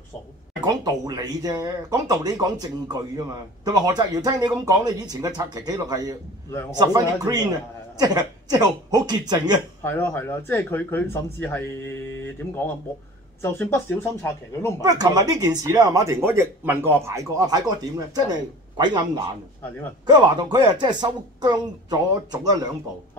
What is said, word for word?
數。講道理啫，講道理講證據啫嘛。同埋何澤堯聽你咁講咧，以前嘅拆棋記錄係十分之 clean 啊，即係即係好潔淨嘅。係咯係咯，即係佢佢甚至係點講啊？冇就算不小心拆棋，佢都唔。不過琴日呢件事咧，馬田我亦問過阿牌哥，阿牌哥點咧？真係鬼揞眼啊！點啊？佢話同佢啊，即係收僵咗早一兩步。